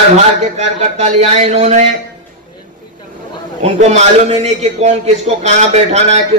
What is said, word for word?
भार के कार्यकर्ता ले आए इन्होंने, उनको मालूम ही नहीं कि कौन किसको कहाँ बैठाना है।